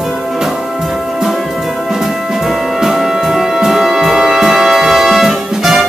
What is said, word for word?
(no speech)